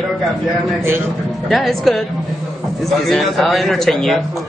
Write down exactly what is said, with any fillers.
Hey. Yeah, it's good. It's decent. I'll entertain you.